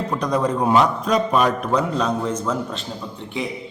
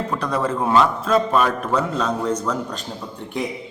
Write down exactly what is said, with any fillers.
ಪುಟದವರೆಗೂ ಮಾತ್ರ part one language one ಪ್ರಶ್ನೆ ಪತ್ರಿಕೆ.